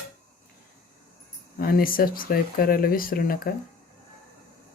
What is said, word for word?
आणि सबस्क्राईब करायला विसरू नका.